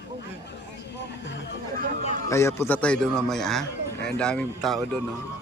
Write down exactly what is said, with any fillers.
Kaya punta tayo doon mamaya, ha? Kaya ang daming tao doon, no?